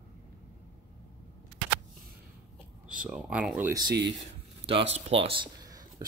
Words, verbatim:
So I don't really see dust, plus there's